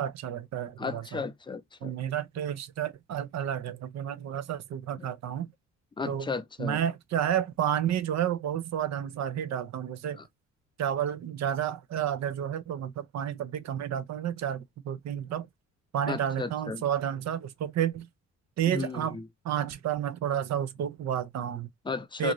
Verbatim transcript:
अच्छा लगता है थोड़ा सा। अच्छा अच्छा तो अच्छा। मेरा टेस्ट अ- अलग है, क्योंकि मैं थोड़ा सा सूखा खाता हूँ। तो अच्छा अच्छा। मैं क्या है, पानी जो है वो बहुत स्वाद अनुसार ही डालता हूँ। जैसे चावल ज्यादा अ, अगर जो है तो मतलब पानी तब भी कम ही डालता हूँ, जैसे चार दो तीन कप पानी डाल अच्छा देता हूँ अच्छा। स्वाद अनुसार। उसको फिर तेज आंच हम्म। आंच पर मैं थोड़ा सा उसको उबालता हूँ। अच्छा